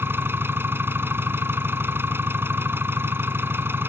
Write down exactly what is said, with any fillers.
(no speech)